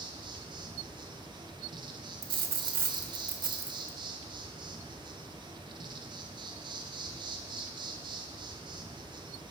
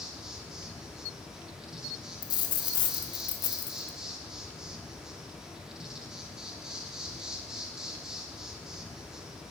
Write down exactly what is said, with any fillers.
(no speech)